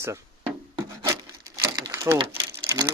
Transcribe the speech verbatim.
Сер. Так що